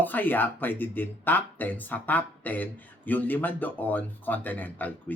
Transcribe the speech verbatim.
O kaya, pwede din top ten, sa top ten, yung lima doon, Continental Queen.